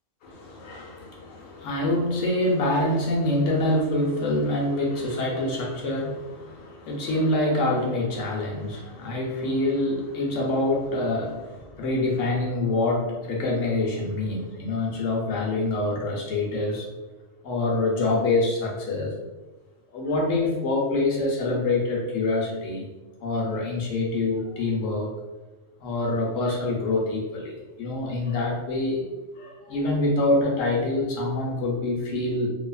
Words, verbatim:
I would say balancing internal fulfillment with societal structure. It seemed like ultimate challenge. I feel it's about uh, redefining what recognition means. You know, instead of valuing our uh, status or job-based success, what if workplaces celebrated curiosity or initiative, teamwork, or uh, personal growth equally? You know, in that way, even without a title, someone could be feel